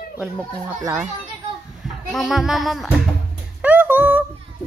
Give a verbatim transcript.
Walmok mo nga pala. Mama, mama, mama.